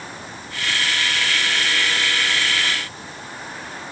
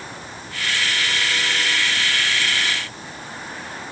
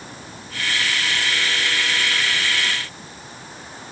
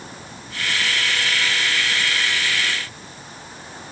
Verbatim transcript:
(no speech)